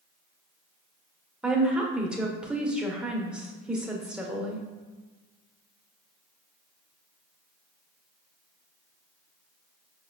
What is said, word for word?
"I am happy to have pleased your Highness," he said steadily.